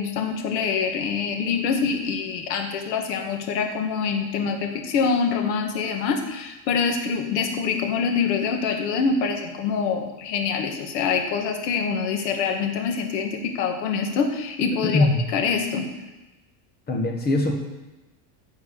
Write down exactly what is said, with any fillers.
Me gusta mucho leer eh, libros y, y antes lo hacía mucho, era como en temas de ficción, romance y demás, pero descubrí como los libros de autoayuda y me parecen como geniales, o sea, hay cosas que uno dice, realmente me siento identificado con esto y podría aplicar esto. También, sí, eso.